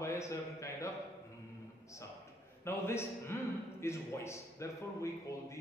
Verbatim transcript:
by a certain kind of mm sound. Now this mm is voice, therefore we call the